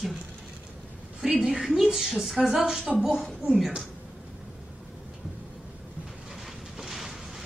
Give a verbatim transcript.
Фридрих Ницше сказал, что Бог умер.